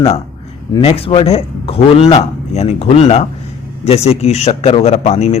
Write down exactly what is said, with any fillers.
ना। Next word है घोलना यानी घुलना, जैसे कि शक्कर वगैरह पानी में